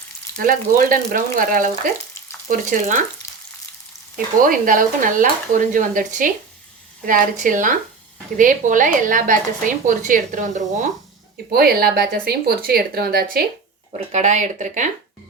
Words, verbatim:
நல்லா golden brown வர அளவுக்கு பொரிச்சிடலாம். இப்போது இந்த அளவுக்கு நல்லா பொரிஞ்சு வந்துடுச்சு. இதை அரிச்சிடலாம். இதே போல் எல்லா பேட்சஸையும் பொரித்து எடுத்துகிட்டு வந்துடுவோம். இப்போது எல்லா பேட்சஸையும் பொரித்து எடுத்துகிட்டு வந்தாச்சு. ஒரு கடாய் எடுத்திருக்கேன்.